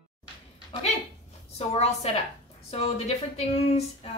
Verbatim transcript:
Okay, so we're all set up. So the different things uh,